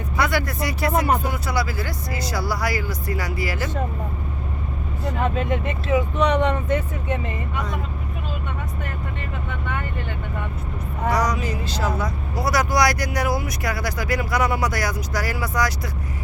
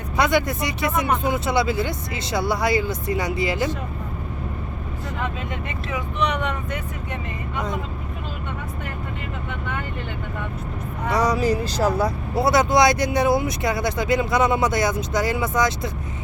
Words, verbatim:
Pazartesi kesin sonuç alabiliriz. Evet. İnşallah hayırlısıyla diyelim. İnşallah. Bütün haberleri bekliyoruz. Dualarınızı esirgemeyin. Allah'ım bütün orada hasta yatan evlatların ailelerine kavuştursun. Amin inşallah. O kadar dua edenler olmuş ki arkadaşlar. Benim kanalıma da yazmışlar. Elması açtık.